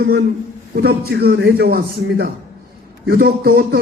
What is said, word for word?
은 꾸덕지근해져 왔습니다. 유독 더웠던